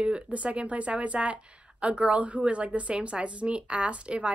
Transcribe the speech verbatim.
The second place I was at, a girl who was like the same size as me asked if I